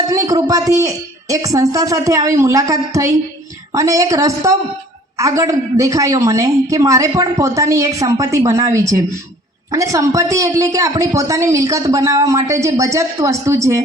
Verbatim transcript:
ની કૃપાથી એક સંસ્થા સાથે આવી મુલાકાત થઈ અને એક રસ્તો આગળ દેખાયો મને કે મારે પણ પોતાની એક સંપત્તિ બનાવવી છે. અને સંપત્તિ એટલે કે આપણી પોતાની મિલકત બનાવવા માટે જે બચત વસ્તુ છે